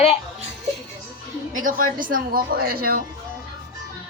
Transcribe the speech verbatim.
Makeup artist na mukha ko eh siya.